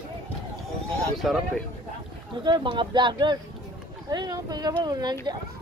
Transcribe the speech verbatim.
Masarap eh. Ito mga vloggers. Ayun, pagkabang nandiyan.